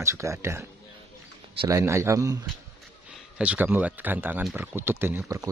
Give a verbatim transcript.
juga ada. Selain ayam, saya juga membuat gantangan perkutut ini, perkutut